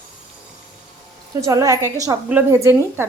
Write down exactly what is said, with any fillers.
তো চলো একে একে সবগুলো ভেজে নিই। তার